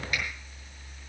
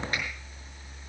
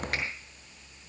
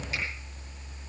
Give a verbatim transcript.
(no speech)